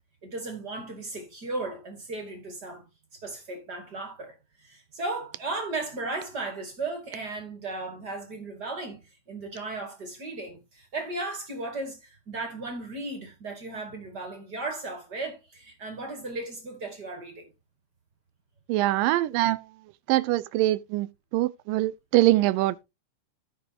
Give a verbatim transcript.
It doesn't want to be secured and saved into some specific bank locker. So I'm mesmerized by this book and um, has been reveling in the joy of this reading. Let me ask you, what is that one read that you have been reveling yourself with, and what is the latest book that you are reading? Yeah, that, that was great mm, book. Well, telling about